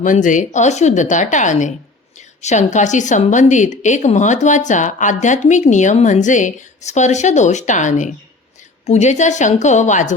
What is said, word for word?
म्हणजे अशुद्धता टाळणे. शंखाशी संबंधित एक महत्त्वाचा आध्यात्मिक नियम म्हणजे स्पर्शदोष टाळणे. पूजेचा शंख वाजव